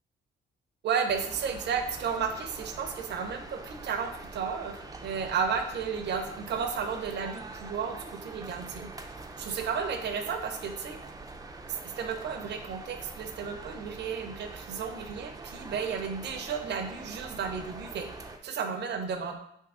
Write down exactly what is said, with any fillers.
Ouais, ben c'est ça, exact. Ce qu'ils ont remarqué, c'est je pense que ça a même pas pris quarante-huit heures euh, avant que les gardiens ils commencent à avoir de l'abus de pouvoir du côté des gardiens. Je trouve ça quand même intéressant parce que, tu sais, c'était même pas un vrai contexte, c'était même pas une vraie, une vraie prison ni rien. Puis, ben, il y avait déjà de l'abus juste dans les débuts. Fait, ça, ça m'amène à me demander